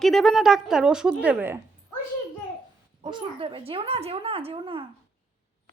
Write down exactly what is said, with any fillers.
কি দেবে না ডাক্তার? ওষুধ দেবে, ওষুধ দেবে। যেও না যেও না যেও না